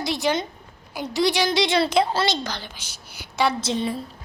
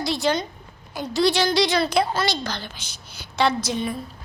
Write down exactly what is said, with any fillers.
দুইজন দুইজন দুইজনকে অনেক ভালোবাসি, তার জন্য।